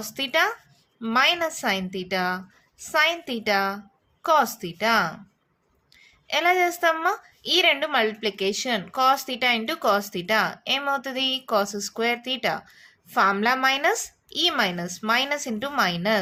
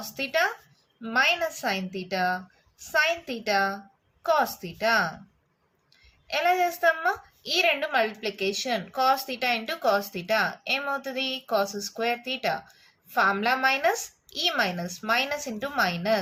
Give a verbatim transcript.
cos theta minus sin theta sin theta cos theta. ఎలా చేస్తామా? ఈ రెండు multiplication cos theta into cos theta ఏమవుతుంది? cos square theta. Formula minus ఈ minus minus into minus